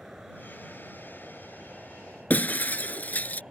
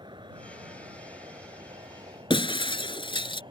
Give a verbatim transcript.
(no speech)